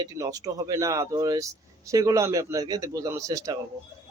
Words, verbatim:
এটি নষ্ট হবে না, আদারওয়াইজ সেগুলো আমি আপনাকে বোঝানোর চেষ্টা করব।